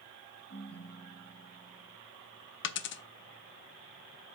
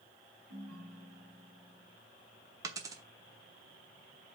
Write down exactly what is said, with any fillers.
(no speech)